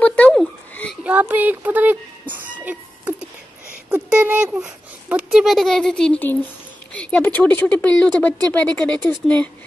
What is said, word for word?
बताऊं, यहाँ पे एक पता नहीं एक कुत्ते ने एक बच्चे पैदा करे थे, तीन तीन यहाँ पे छोटे छोटे पिल्लू थे, बच्चे पैदा करे थे उसने।